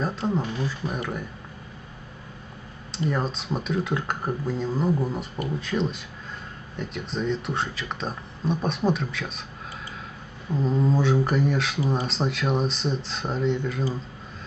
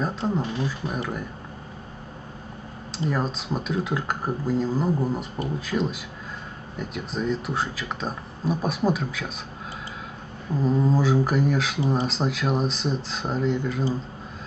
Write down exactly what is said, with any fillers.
Это нам нужен array. Я вот смотрю, только как бы немного у нас получилось этих завитушечек-то. Но посмотрим сейчас. Мы можем, конечно, сначала set origin